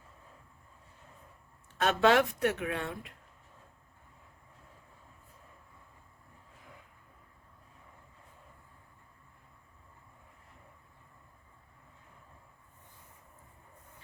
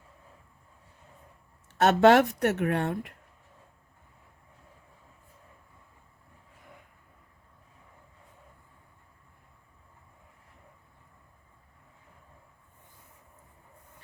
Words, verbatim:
above the ground,